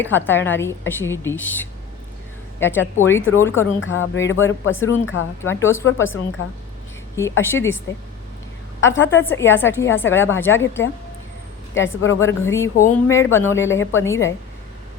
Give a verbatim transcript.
खाता येणारी अशी ही डिश. याच्यात पोळीत रोल करून खा, ब्रेडवर पसरून खा किंवा टोस्टवर पसरून खा. ही अशी दिसते. अर्थातच यासाठी ह्या सगळ्या भाज्या घेतल्या. त्याचबरोबर घरी होममेड बनवलेलं हे पनीर आहे.